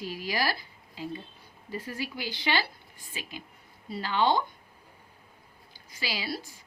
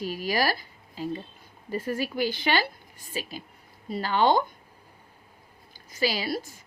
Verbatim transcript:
interior angle. This is equation second. Now since